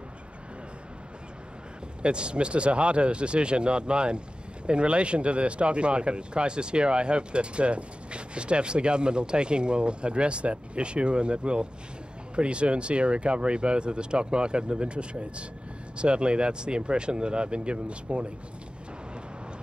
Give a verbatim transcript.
It's Mister Suharto's decision, not mine. In relation to the stock market crisis here, I hope that uh, the steps the government will taking will address that issue, and that we'll pretty soon see a recovery both of the stock market and of interest rates. Certainly that's the impression that I've been given this morning.